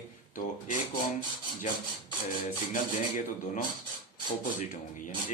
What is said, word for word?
तो एक को हम जब सिग्नल देंगे तो दोनों ऑपोजिट होंगी, यानी